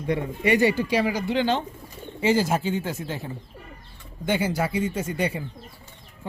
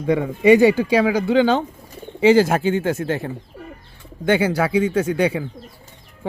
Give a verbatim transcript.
এই যে একটু ক্যামেরাটা দূরে নাও, এই যে ঝাঁকি দিতেছি, দেখেন দেখেন ঝাঁকি দিতেছি, দেখেন